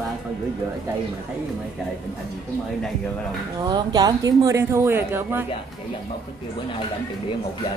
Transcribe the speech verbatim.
Ba coi rửa rửa cây mà thấy mà trời tình hình có mưa này rồi bắt đầu. Ờ, ông trời ông chỉ mưa đen thui rồi kìa ông ơi. Chạy gần bóc cái kia bữa nay là anh tiền điện một giờ